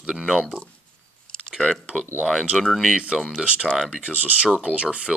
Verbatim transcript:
the number. Okay, put lines underneath them this time because the circles are filled